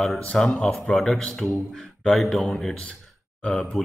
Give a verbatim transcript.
are sum of products to write down its uh, Boolean